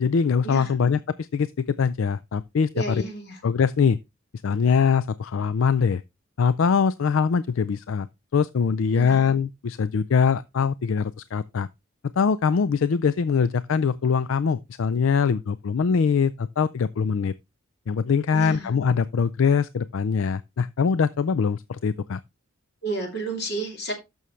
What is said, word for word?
Jadi nggak usah langsung Iya. banyak tapi sedikit-sedikit aja, tapi Iya setiap hari iya iya. progres nih, misalnya satu halaman deh, atau setengah halaman juga bisa. Terus Iya. kemudian bisa juga atau tiga ratus kata, atau kamu bisa juga sih mengerjakan di waktu luang kamu, misalnya lim dua puluh menit atau tiga puluh menit. Yang penting kan Iya. kamu ada progres ke depannya. Nah, kamu udah coba belum seperti itu, Kak? Iya, belum sih, set